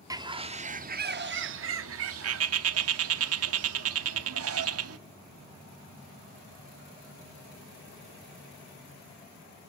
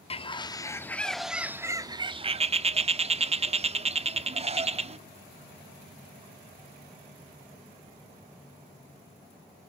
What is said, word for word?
(no speech)